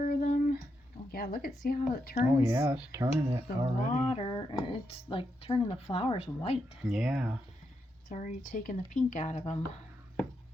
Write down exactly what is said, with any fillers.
them. Oh yeah, look at, see how it turns. Oh yeah, it's turning it the already. Water, and it's like turning the flowers white. Yeah. It's already taken the pink out of them.